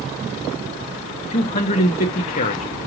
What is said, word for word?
two hundred and fifty carriages.